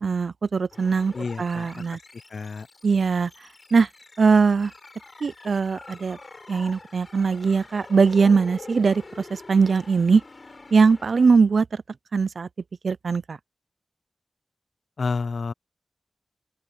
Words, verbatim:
eee, aku turut senang tuh, Iya, Kak, Kak. Nah makasih, Kak. iya. Nah, eee, tapi, eee, ada yang ingin aku tanyakan lagi ya, Kak. Bagian mana sih dari proses panjang ini yang paling membuat tertekan saat dipikirkan, Kak? Eee